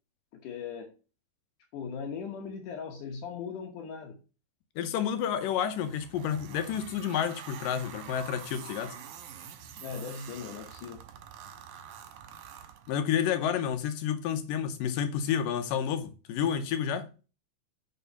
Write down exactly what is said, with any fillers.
Porque, tipo, não é nem o nome literal, eles só mudam por nada. Eles só mudam, pra, eu acho, meu, que tipo, pra, deve ter um estudo de marketing por trás, meu, pra como é atrativo, tá ligado? É, deve ser, meu, não é possível. Mas eu queria ver agora, meu, não sei se tu viu que tá no cinema, Missão Impossível, vai lançar o novo. Tu viu o antigo já?